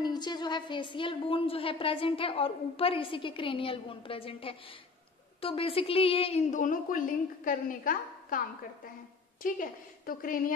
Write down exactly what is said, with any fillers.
नीचे जो है फेशियल बोन जो है प्रेजेंट है और ऊपर इसी के क्रेनियल बोन प्रेजेंट है। तो बेसिकली ये इन दोनों को लिंक करने का काम करता है। ठीक है, तो क्रेनियल